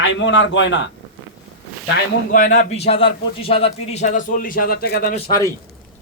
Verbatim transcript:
diamond আর গয়না, diamond গয়না বিশ হাজার, পঁচিশ হাজার, তিরিশ হাজার, চল্লিশ হাজার টাকা দামের শাড়ি,